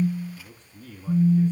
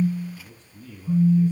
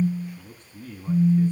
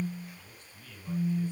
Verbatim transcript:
Looks to me like